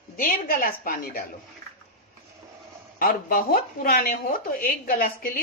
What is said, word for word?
डेढ़ गिलास पानी डालो, और बहुत पुराने हो तो एक गिलास के लिए